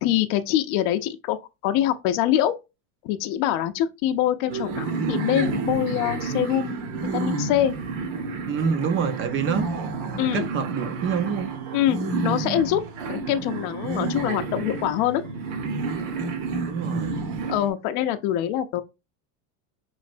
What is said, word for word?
thì cái chị ở đấy chị có, có đi học về da liễu, thì chị bảo là trước khi bôi kem chống nắng thì nên bôi uh, serum vitamin C. Ừ, đúng rồi, tại vì nó ừ. kết hợp được với nhau đúng không? Ừ, nó sẽ giúp kem chống nắng nói chung là hoạt động hiệu quả hơn á. Đúng rồi. Ờ, vậy nên là từ đấy là tớ